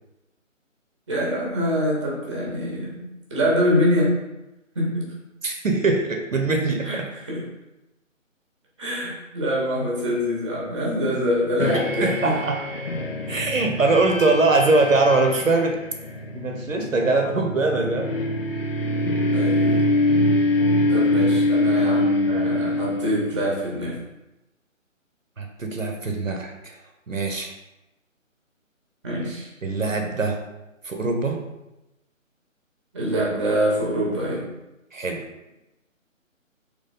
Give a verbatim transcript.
يا ما طب يعني اللاعب ده من المنيا؟ من المنيا. لا محمد سيد زيزو يا عم، يا عم ده ده ده لعيب. انا قلت والله العظيم هتعرف، انا مش فاهم. غششتك انا، خد بالك ها. أيوة. طب ماشي انا يا عم حطيت لاعب في دماغي. هتتلعب في دماغك. ماشي. ماشي. اللاعب ده في اوروبا. اللاعب ده في اوروبا ايوه. حلو.